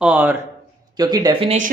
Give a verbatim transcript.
और क्योंकि डेफिनेशन